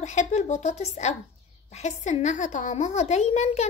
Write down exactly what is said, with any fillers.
بحب البطاطس قوي، بحس انها طعمها دايما